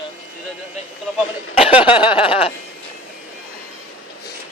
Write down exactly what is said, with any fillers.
Ito lang pa mali.